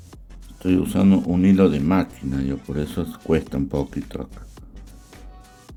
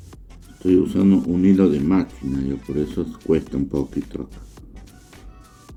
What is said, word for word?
Estoy usando un hilo de máquina, yo por eso cuesta un poquito acá.